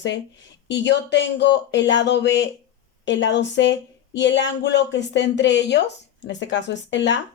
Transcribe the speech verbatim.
C. Y yo tengo el lado B, el lado C y el ángulo que esté entre ellos, en este caso es el A,